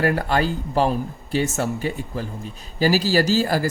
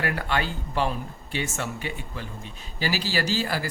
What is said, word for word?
And I bound के सम के equal होगी। यानी कि यदि अगर